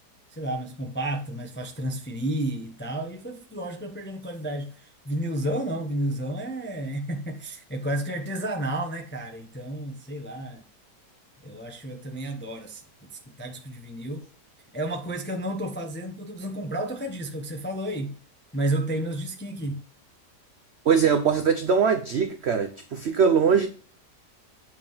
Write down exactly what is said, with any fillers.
sei lá, mais compacto, mais fácil de transferir e tal. E foi lógico que vai perdendo qualidade. Vinilzão não, vinilzão é, é quase que artesanal, né, cara? Então, sei lá, eu acho, eu também adoro, assim, escutar disco de vinil. É uma coisa que eu não tô fazendo porque eu tô precisando comprar o tocadisco, é o que você falou aí. Mas eu tenho meus disquinhos aqui. Pois é, eu posso até te dar uma dica, cara. Tipo, fica longe